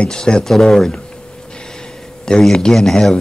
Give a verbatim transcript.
saith the Lord. There you again have